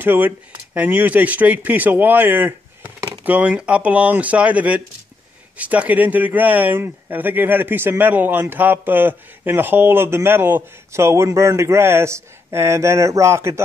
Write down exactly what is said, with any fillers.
to it and used a straight piece of wire going up alongside of it, stuck it into the ground, and I think I had a piece of metal on top uh, in the hole of the metal so it wouldn't burn the grass, and then it rocketed